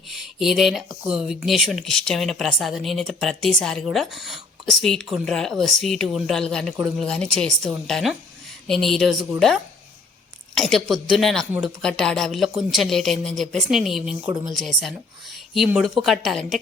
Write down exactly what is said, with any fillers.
ఏదైనా విఘ్నేశ్వరునికి ఇష్టమైన ప్రసాదం నేనైతే ప్రతిసారి కూడా స్వీట్ కుండ్రా స్వీట్ ఉండ్రాలు కానీ కుడుములు కానీ చేస్తూ ఉంటాను. నేను ఈరోజు కూడా అయితే పొద్దున్న నాకు ముడుపు కట్ట ఆడావిలో కొంచెం లేట్ అయిందని చెప్పేసి నేను ఈవినింగ్ కుడుములు చేశాను. ఈ ముడుపు కట్టాలంటే